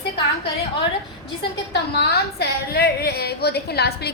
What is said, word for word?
से काम करें और जिस्म के तमाम सेलर वो देखें लास्ट पे